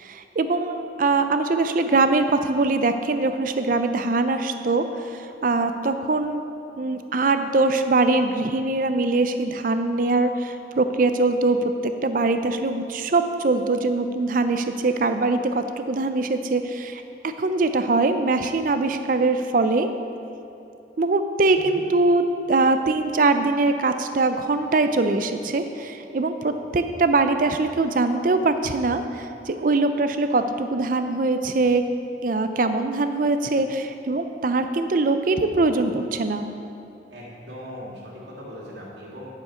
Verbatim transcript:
এবং আ আমি যদি আসলে গ্রামের কথা বলি দেখেন যখন আসলে গ্রামে ধান আসতো আ তখন উম আট দশ বাড়ির গৃহিণীরা মিলে সেই ধান নেয়ার প্রক্রিয়া চলতো। প্রত্যেকটা বাড়িতে আসলে উৎসব চলতো যে নতুন ধান এসেছে, কার বাড়িতে কতটুকু ধান এসেছে। এখন যেটা হয় মেশিন আবিষ্কারের ফলে মুহূর্তেই কিন্তু আ তিন চার দিনের কাজটা ঘন্টায় চলে এসেছে এবং প্রত্যেকটা বাড়িতে আসলে কেউ জানতেও পারছে না যে ওই লোকটা আসলে কতটুকু ধান হয়েছে, আ কেমন ধান হয়েছে এবং তার কিন্তু লোকেরই প্রয়োজন পড়ছে না। একদম সঠিক কথা বলেছেন আপনি এবং